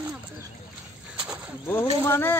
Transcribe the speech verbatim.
বহু মানে